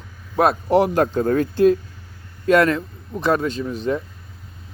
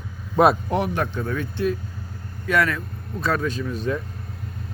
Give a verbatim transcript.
Bak on dakikada bitti. Yani bu kardeşimiz de